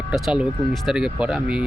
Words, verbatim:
চালু হোক উনিশ তারিখের পরে আমি